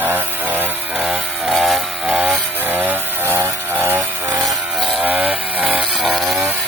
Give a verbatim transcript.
(no speech)